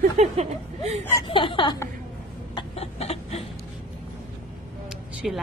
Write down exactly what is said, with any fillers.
She laughed.